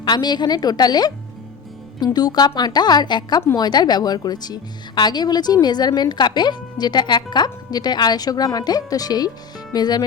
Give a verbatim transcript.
আমি এখানে টোটালে দু কাপ আটা আর এক কাপ ময়দার ব্যবহার করেছি। আগে বলেছি মেজারমেন্ট কাপে, যেটা এক কাপ, যেটা আড়াইশো গ্রাম আটে, তো সেই মেজারমেন্ট